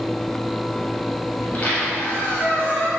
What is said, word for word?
(no speech)